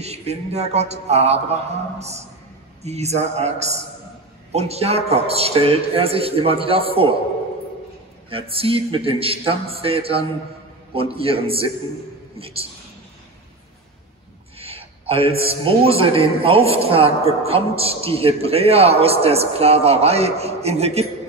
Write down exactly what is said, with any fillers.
Ich bin der Gott Abrahams, Isaaks und Jakobs, stellt er sich immer wieder vor. Er zieht mit den Stammvätern und ihren Sitten mit. Als Mose den Auftrag bekommt, die Hebräer aus der Sklaverei in Ägypten